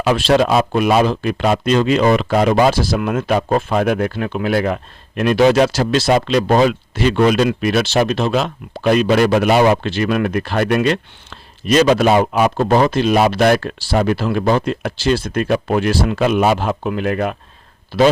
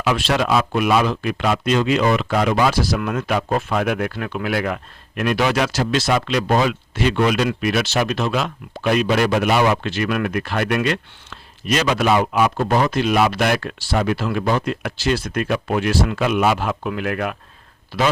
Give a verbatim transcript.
अवसर आपको लाभ की प्राप्ति होगी और कारोबार से संबंधित आपको फ़ायदा देखने को मिलेगा। यानी दो हज़ार छब्बीस आपके लिए बहुत ही गोल्डन पीरियड साबित होगा। कई बड़े बदलाव आपके जीवन में दिखाई देंगे। ये बदलाव आपको बहुत ही लाभदायक साबित होंगे। बहुत ही अच्छी स्थिति का पोजीशन का लाभ आपको मिलेगा।